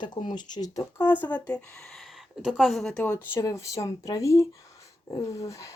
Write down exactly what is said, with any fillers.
будете комусь щось доказувати, доказувати, от, що ви в всьому праві.